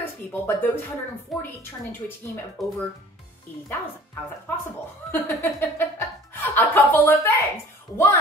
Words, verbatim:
those people, but those one hundred forty turned into a team of over eighty thousand. How is that possible? A couple of things. One,